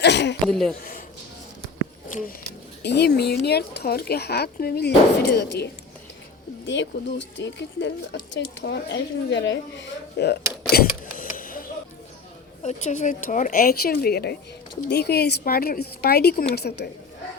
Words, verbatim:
ये म्यूनियर थॉर के हाथ में भी फिट हो जाती है। देखो दोस्तों कितने अच्छा थॉर एक्शन फिगर है, अच्छा से थॉर एक्शन फिगर है। तो देखो ये स्पाइडर स्पाइडी को मार सकता है।